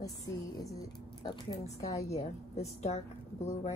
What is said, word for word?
Let's see, is it up here in the sky? Yeah, this dark blue right